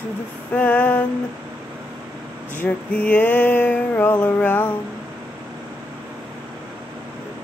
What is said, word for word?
to the fan, jerk the air all around.